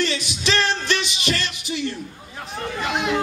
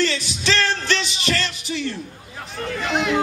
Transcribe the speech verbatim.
We extend this chance to you.